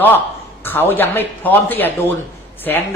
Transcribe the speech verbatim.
ก็เขายังไม่พร้อมที่จะดูแสง